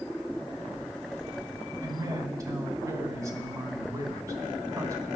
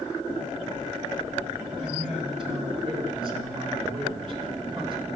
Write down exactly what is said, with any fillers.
His hair turned always behind the wheels, but